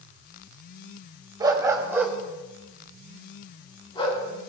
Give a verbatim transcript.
(no speech)